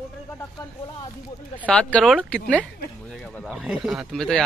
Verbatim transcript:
बोतल का ढक्कन खोला, आधी बोतल का। सात करोड़ कितने मुझे क्या पता। हाँ तुम्हें तो